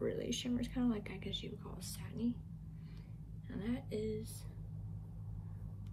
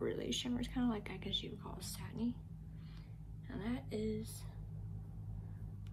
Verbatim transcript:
really shimmers, kind of like I guess you would call it satiny. And that is